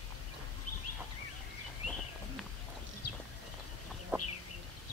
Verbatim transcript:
(no speech)